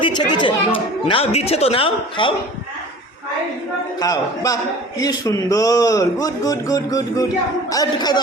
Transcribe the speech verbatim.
দিচ্ছে দিচ্ছে নাও দিচ্ছে তো নাও খাও খাও বাহ কি সুন্দর good good good good good আর একটু খাই দাও